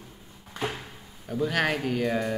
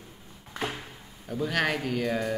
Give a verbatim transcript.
Ở bước hai thì